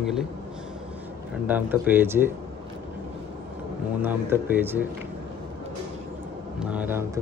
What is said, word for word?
രണ്ടാമത്തെ പേജ്, മൂന്നാമത്തെ പേജ്, നാലാമത്തെ